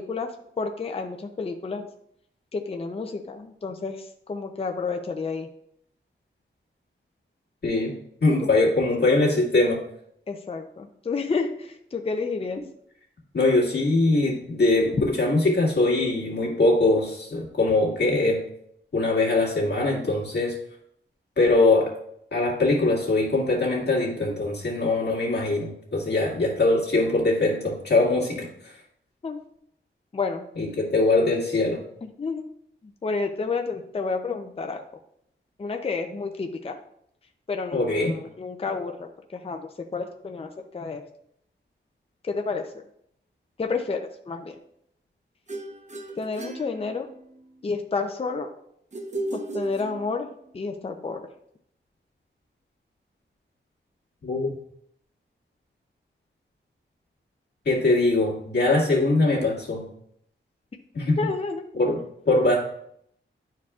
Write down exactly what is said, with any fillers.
películas porque hay muchas películas que tienen música, entonces como que aprovecharía ahí. Sí, un fallo, como un fallo en el sistema. Exacto. ¿Tú, tú qué elegirías? No, yo sí, de escuchar música soy muy pocos, como que una vez a la semana, entonces, pero a las películas soy completamente adicto, entonces no, no me imagino. Entonces ya, ya está la opción por defecto. Chao música Bueno, y que te guarde el cielo. bueno, yo te voy a, te voy a preguntar algo. Una que es muy típica, pero no, Ok. nunca aburre, porque ajá, no sé cuál es tu opinión acerca de esto. ¿Qué te parece? ¿Qué prefieres, más bien? ¿Tener mucho dinero y estar solo? ¿O tener amor y estar pobre? Uh, ¿Qué te digo? Ya la segunda me pasó. Por, por, ba-